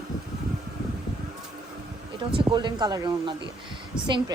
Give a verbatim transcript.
এটা হচ্ছে গোল্ডেন কালারের ওড়না দিয়ে সেম